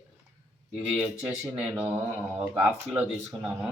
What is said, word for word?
ఇవి వచ్చేసి నేను ఒక హాఫ్ కిలో తీసుకున్నాను.